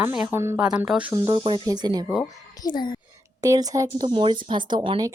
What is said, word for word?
এখন বাদামটাও সুন্দর করে ভেজে নেব। তেল ছাড়া কিন্তু মরিচ ভাজতে অনেক